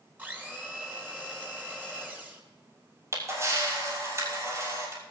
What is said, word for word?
(no speech)